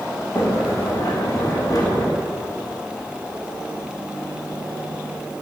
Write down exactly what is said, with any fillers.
(no speech)